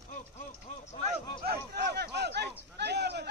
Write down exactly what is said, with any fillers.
Oh, oh, oh, oh, oh, oh, oh, oh, oh, oh.